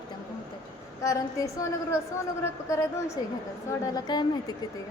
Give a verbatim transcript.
बहुतेक, कारण ते सोनोग्राफ सोनोग्राफी करायला दोनशे घेतात, सोडायला काय माहिती किती.